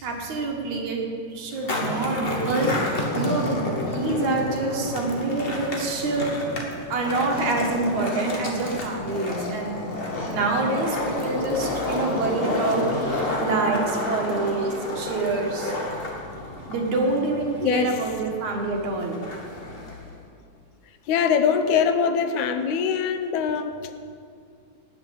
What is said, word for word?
Absolutely, it should not, because you know these are just something which uh, are not as important as your families. And nowadays, people just you know worry about likes, followers, shares. They don't even care about Yes. their family at all. Yeah, they don't care about their family, and uh,